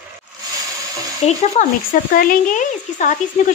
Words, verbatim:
एक दफ़ा मिक्सअप कर लेंगे। इसके साथ ही इसमें कुछ